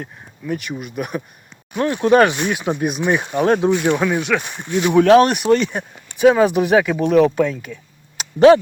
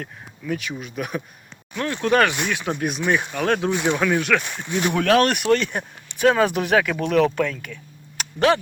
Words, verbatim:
не чуждо. Ну і куди ж, звісно, без них. Але, друзі, вони вже відгуляли своє. Це у нас, друзяки, були опеньки. Да?